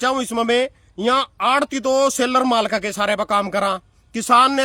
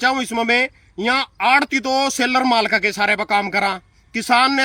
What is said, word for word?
चाहूँ इसमें मैं यहाँ आड़ती तो सेलर माल का के सारे पर काम करा किसान ने